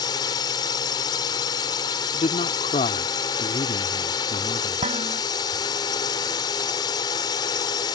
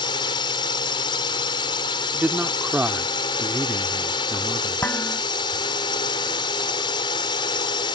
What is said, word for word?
She did not cry, believing him her mother.